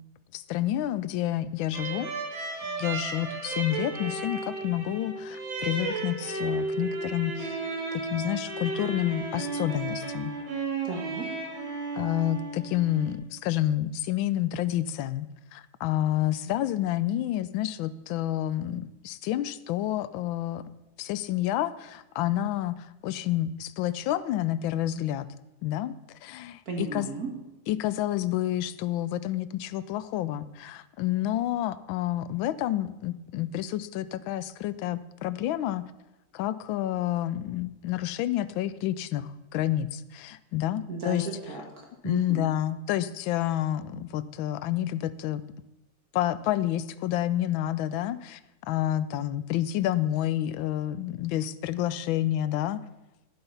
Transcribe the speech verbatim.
В стране, где я живу, я уже живу тут семь лет, но всё никак не могу привыкнуть, э, к некоторым таким, знаешь, культурным особенностям. Так. Э, таким, скажем, семейным традициям. А, связаны они, знаешь, вот, эм, с тем, что, э, вся семья, она очень сплоченная на первый взгляд, да. И каз Понимаю. и казалось бы, что в этом нет ничего плохого. Но, а, в этом, м, м, присутствует такая скрытая проблема, как, э, м, нарушение твоих личных границ, да. То Даже есть, так. Мгм. м-да, то есть, а, вот, э, они любят, э, по полезть, куда им не надо, да, а, там, прийти домой, э, без приглашения, да.